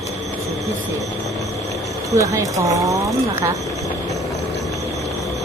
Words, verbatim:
สูตรพิเศษเพื่อให้หอมนะคะ